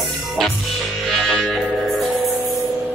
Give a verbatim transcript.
(no speech)